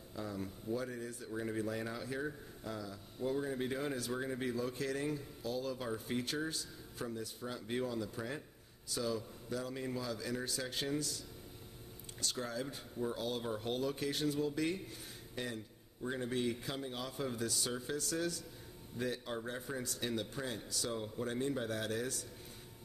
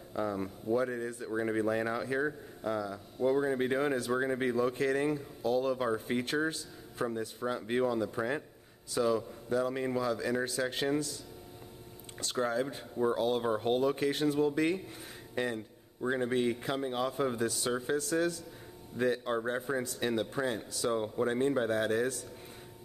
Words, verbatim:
um, what it is that we're going to be laying out here. Uh, what we're going to be doing is we're going to be locating all of our features from this front view on the print. So that'll mean we'll have intersections scribed where all of our hole locations will be, and we're going to be coming off of the surfaces that are referenced in the print. So what I mean by that is